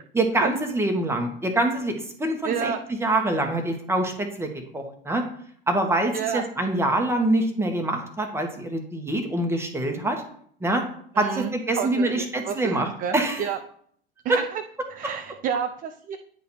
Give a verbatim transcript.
Ihr ganzes Leben lang. Ihr ganzes Le Ja. fünfundsechzig Jahre lang hat die Frau Spätzle gekocht, ne? Aber weil sie's Ja. jetzt ein Jahr lang nicht mehr gemacht hat, weil sie ihre Diät umgestellt hat, ne, hat sie Mhm. vergessen, wie Konnte man die nicht Spätzle konnte nicht macht. mehr, ja. Ja, passiert.